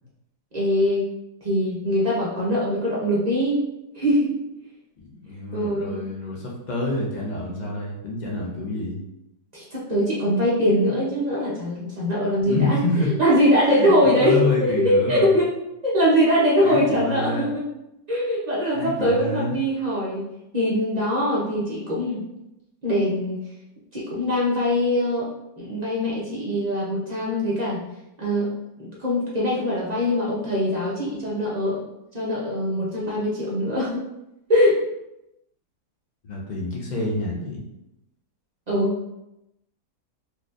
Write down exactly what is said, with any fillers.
Ê, thì người ta bảo có nợ mới có động lực ý. Nhưng mà Ừ, rồi rồi sắp tới rồi trả nợ làm sao đây? Tính trả nợ kiểu gì? thì sắp tới chị còn vay tiền nữa chứ, nữa là trả trả nợ làm gì đã. Làm gì đã đến hồi Sắp tới đấy. vay tiền nữa à? Làm gì đã đến hồi Ác trả nợ. quá. Vẫn còn sắp Ác gì tới vẫn còn thế? đi hỏi. Thì đó thì chị cũng để chị cũng đang vay ờ, vay mẹ chị là một trăm, với cả ờ, không, cái này không phải là vay nhưng mà ông thầy giáo chị cho nợ, cho nợ một trăm ba mươi triệu nữa. Là tiền chiếc xe nhà chị. Ừ,